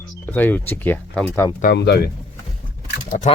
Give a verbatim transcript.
कसा येऊ चिक्या थांब थांब थांब जाऊया.